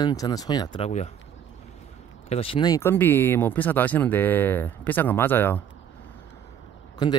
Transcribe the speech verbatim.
저는 손이 났더라고요. 그래서 신냉이 끈비 뭐 비싸다 하시는데 비싼 건 맞아요. 근데